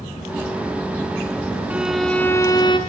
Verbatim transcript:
(no speech)